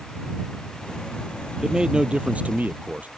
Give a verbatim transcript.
It made no difference to me, of course.